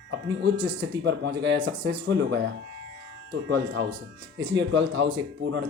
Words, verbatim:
अपनी उच्च स्थिति पर पहुंच गया, सक्सेसफुल हो गया, तो ट्वेल्थ हाउस, इसलिए ट्वेल्थ हाउस एक पूर्ण